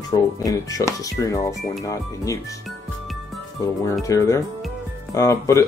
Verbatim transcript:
control, and it shuts the screen off when not in use. A little wear and tear there. Uh, but it